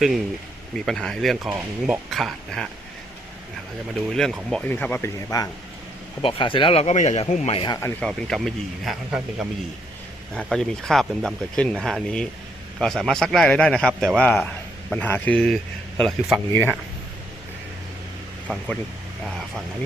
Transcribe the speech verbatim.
ซึ่งมีปัญหาเรื่องของเบาะขาดนะฮะเราจะมาดูเรื่องของเบาะนิดนึงครับว่าเป็นยังไงบ้างพอเบาะขาดเสร็จแล้วเราก็ไม่อยากจะหุ้มใหม่ฮะอันนี้ก็เป็นกำมะหยี่นะฮะค่อนข้างเป็นกำมะหยี่นะฮะก็จะมีคราบดำๆเกิดขึ้นนะฮะอันนี้ก็สามารถซักได้ได้นะครับแต่ว่าปัญหาคือสำหรับคือฝั่งนี้นะฮะฝั่งคนอ่าฝั่งนั้น